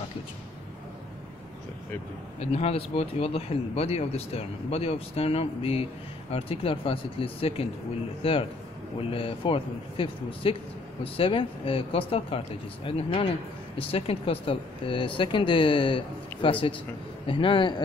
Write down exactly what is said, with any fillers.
ان هذا سبوت يوضح البودي اوف ذا ستيرنم. البودي اوف ستيرنم بارتيكولار فاسيت للسكند والثيرد والفورث والفيفث والسكث والسبنث كوستال كارتليجز. عندنا هنا السكند كوستال سكند فاسيت هنا